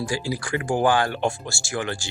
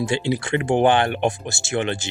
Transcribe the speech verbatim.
in the incredible world of osteology.